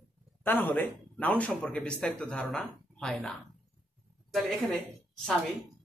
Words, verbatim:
তা না হলে নাউন সম্পর্কে বিস্তারিত ধারণা হয় না। তাহলে এখানে স্বামী